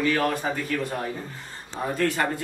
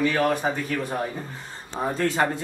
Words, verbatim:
अवस्था देखिएको छ हैन त्यो हिसाबले